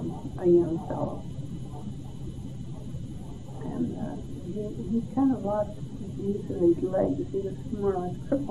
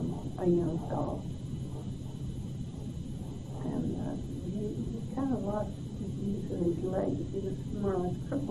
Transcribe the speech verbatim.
a young fellow. And uh, he, he kind of lost his use of his legs. He was more or less crippled.